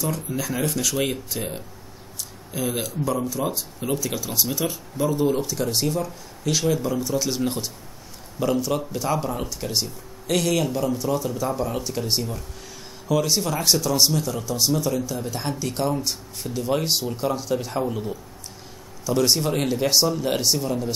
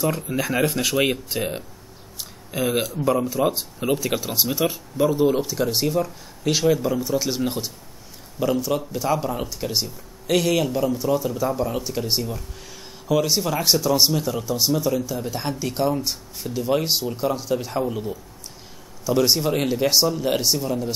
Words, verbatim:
ان احنا عرفنا شويه بارامترات الاوبتيكال ترانسميتر. برضه الاوبتيكال ريسيفر ليه شويه بارامترات لازم ناخدها، بارامترات بتعبر عن الاوبتيكال ريسيفر. ايه هي البارامترات اللي بتعبر عن الاوبتيكال ريسيفر؟ هو الريسيفر عكس الترانسميتر. الترانسميتر انت بتعدي كارنت في الديفايس والكارنت ده بيتحول لضوء. طب الريسيفر ايه اللي بيحصل؟ لا الريسيفر انا